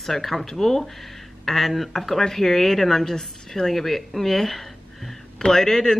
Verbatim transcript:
so comfortable. And I've got my period and I'm just feeling a bit meh, bloated and